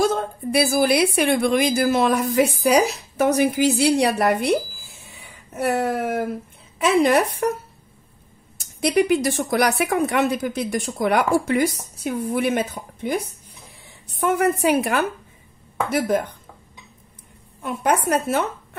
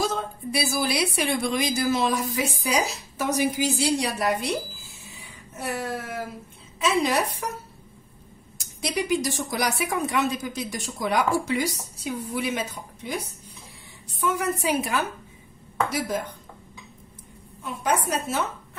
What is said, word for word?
Désolée, c'est le bruit de mon lave-vaisselle. Dans une cuisine, il y a de la vie. Euh, un œuf, des pépites de chocolat, cinquante grammes de pépites de chocolat ou plus, si vous voulez mettre plus. cent vingt-cinq grammes de beurre. On passe maintenant